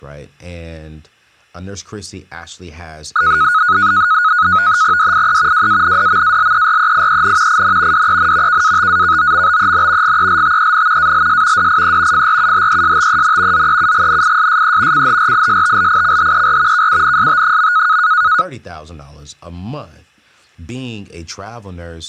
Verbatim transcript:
right? And uh, Nurse Christy actually has a free masterclass, a free webinar uh, this Sunday coming out, where she's going to really walk you all through um, some things on how to do what she's doing. Because if you can make fifteen thousand to twenty thousand dollars a month, or thirty thousand dollars a month, being a travel nurse,